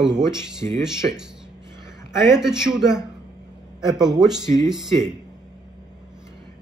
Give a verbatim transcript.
Apple Watch Series шесть. А это чудо Apple Watch Series семь.